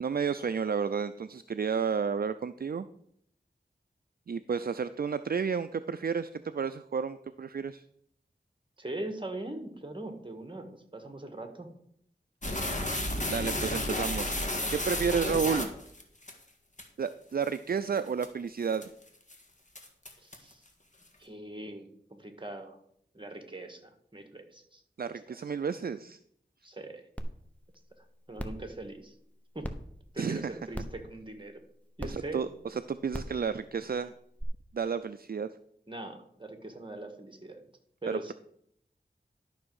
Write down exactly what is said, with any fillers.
No me dio sueño, la verdad, entonces quería hablar contigo y pues hacerte una trivia, un qué prefieres, ¿qué te parece jugar un qué prefieres? Sí, está bien, claro, de una, nos pasamos el rato. Dale, pues empezamos. ¿Qué prefieres, Raúl? ¿La, la riqueza o la felicidad? Y complicado, la riqueza, mil veces. La riqueza mil veces. Sí, está. Pero nunca es feliz. Prefiero ser triste con dinero. ¿Y O sea, usted? tú, o sea, tú piensas que la riqueza da la felicidad, No, la riqueza no da la felicidad. Pero pero, sí,